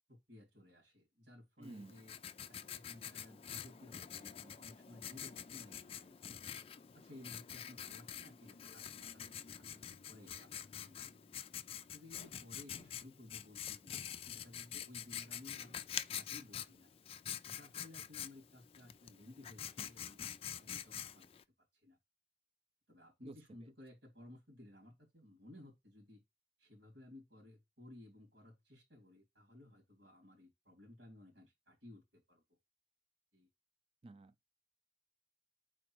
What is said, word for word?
প্রক্রিয়া চলে আসে। যার ফলে হুম। যে দেখা যায় নেশাটা ধীরে, ধীরে হয় এবং অনেক সময় বিরক্তিও মনে হয়। আচ্ছা এই মুহূর্তে আপনি ভাল লাগছে নাকি আরেকটু আরেকটু খানিকক্ষণ পরে আবার শুরু করব? যদি একটু পরে শুরু করব বলছি যে দেখা যায় যে ওই দিন আর আমি আর কাজেই বসি না। যার ফলে আসলে আমার এই কাজটা আসলে দেরিতে হয়ে যাচ্ছে এবং আমি মনোযোগ আর করতে পারছি না। তবে আপনি যে বুঝতে সুন্দর করে পেরেছি। একটা পরামর্শ দিলেন, আমার কাছে মনে হচ্ছে যদি সেভাবে আমি করে করি এবং করার চেষ্টা করি তাহলে হয়তোবা আমার এই প্রবলেমটা আমি অনেকাংশে কাটিয়ে উঠতে পারবো। জি। না